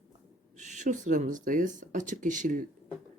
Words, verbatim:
Şu sıramızdayız. Açık yeşil